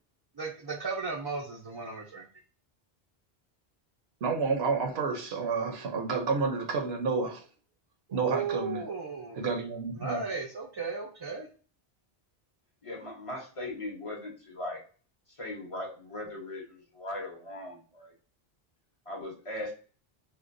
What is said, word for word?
The the covenant of Moses, the one I'm referring to. No, I'm, I'm first. Uh, I'm under the covenant of Noah. Noah covenant. Nice. Okay. Okay. Yeah, my, my statement wasn't to like say right, whether it was right or wrong. Like I was asked